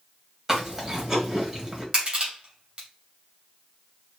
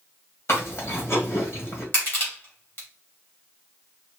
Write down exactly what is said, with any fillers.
(no speech)